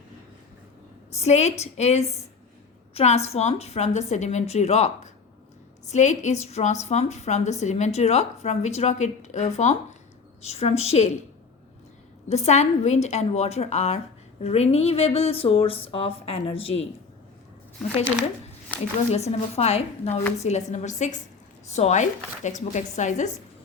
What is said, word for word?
Slate is transformed from the sedimentary rock. Slate is transformed from the sedimentary rock. From which rock it uh, formed? From shale. The sun, wind and water are renewable source of energy. Okay children, it was lesson number five. Now we will see lesson number six, soil, textbook exercises.